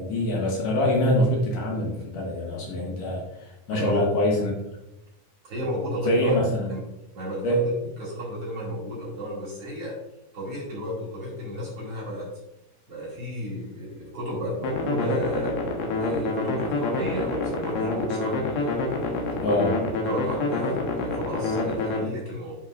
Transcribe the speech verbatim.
دي يعني بس انا رايي انها المفروض تتعمم في البلد، يعني اقصد يعني انت ما شاء الله كويس ان هي موجوده زي لغايه ايه دلوقتي. مثلا؟ ما هي ما زي الكارت الكاس كارد ده ما هي موجوده وكمان، بس هي طبيعه الوقت وطبيعه ان الناس كلها بقت بقى في ال- الكتب بقت موجوده، آه، الكتب الالكترونيه او بيسموها الاي بوكس او ال- اه الدرجه عندها خلاص قللت الموضوع.